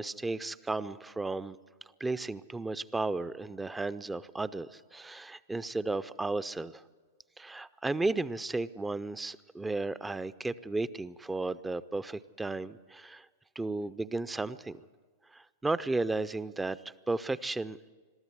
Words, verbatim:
Mistakes come from placing too much power in the hands of others instead of ourselves. I made a mistake once where I kept waiting for the perfect time to begin something, not realizing that perfection